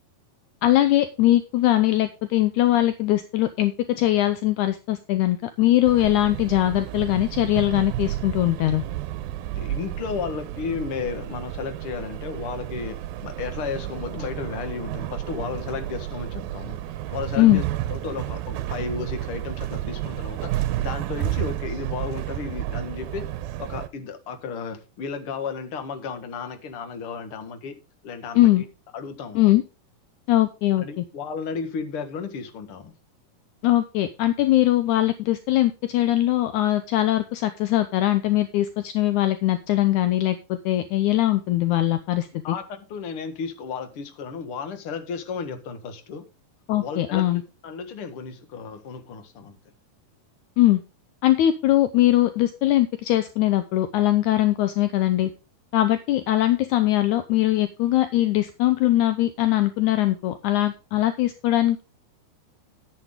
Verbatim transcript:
అలాగే మీకు గాని, లేకపోతే ఇంట్లో వాళ్ళకి దుస్తులు ఎంపిక చేయాల్సిన పరిస్థితొస్తే గనక, మీరు ఎలాంటి జాగ్రత్తలు గాని, చర్యలు గాని తీసుకుంటూ ఉంటారు? ఇంట్లో వాళ్ళకి మే మనం సెలెక్ట్ చేయాలంటే, వాళ్ళకి బ ఎట్లా ఏసుకోకపోతే బయట వాల్యూ ఉంటుంది. ఫస్ట్ వాళ్ళని సెలెక్ట్ చేసుకోమని చెప్తాము. వాళ్ళు సెలెక్ట్ హ్మ్. చేసుకున్న తర్వాత వాళ్ళొక ఒక ఐదు, ఆరు ఐటెమ్స్ అట్లా తీసుకున్న తర్వాత, దాంట్లో నుంచి ఓకే. ఇది బాగుంటది. ఇది అని చెప్పి ఒక ఇద్ద అక్కడ వీళ్ళకి గావాలంటే అమ్మకి గావాలంటే నాన్నకి, నాన్నకి గావాలంటే అమ్మకి, లేదంటే హ్మ్. అన్నకి అడుగుతా ఉంటాం. హ్మ్. ఓకే. ఓకే. అడిగి వాళ్ళనడిగి ఫీడ్‌బ్యాక్‌లోనే తీసుకుంటాము. ఓకే. అంటే మీరు వాళ్ళకి దుస్తులు ఎంపిక చేయడంలో ఆహ్, చాలా వరకు సక్సెస్ అవుతారా? అంటే మీరు తీసుకొచ్చినవి వాళ్ళకి నచ్చడం గాని, లేకపోతే ఎలా ఉంటుంది వాళ్ళ పరిస్థితి? నాకంటూ నేనేం తీసుకో వాళ్ళకి తీసుకురాను. వాళ్ళని సెలెక్ట్ చేసుకోమని జెప్తాను ఫస్టు. వాళ్ళు ఓకే. ఆ! సెలెక్ట్ చేసుకున్న దాంట్లోంచి నేను కొనేసి క కొనుక్కొనొస్తానంతే. హ్మ్. అంటే ఇప్పుడు మీరు దుస్తులు ఎంపిక చేసుకునేటప్పుడు అలంకారం కోసమే కదండీ! కాబట్టి అలాంటి సమయాల్లో మీరు ఎక్కువగా ఈ డిస్కౌంట్లున్నవి అని అనుకున్నారనుకో, అలా అలా తీసుకోవడానికి